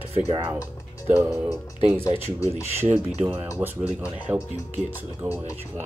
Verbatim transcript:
to figure out the things that you really should be doing and what's really going to help you get to the goal that you want.